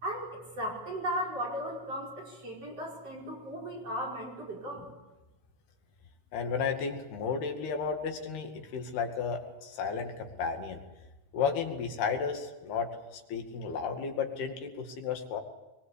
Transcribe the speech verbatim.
and accepting that whatever comes is shaping us into who we are meant to become. And when I think more deeply about destiny, it feels like a silent companion, walking beside us, not speaking loudly but gently pushing us forward.